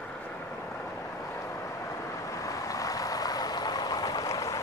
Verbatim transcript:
(no speech)